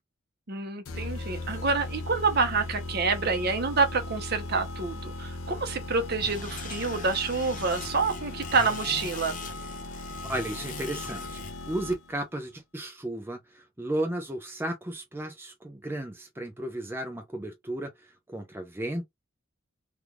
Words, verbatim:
Hum, entendi. Agora, e quando a barraca quebra e aí não dá para consertar tudo? Como se proteger do frio, da chuva, só com o que está na mochila? Olha, isso é interessante. Use capas de chuva, lonas ou sacos plásticos grandes para improvisar uma cobertura contra vento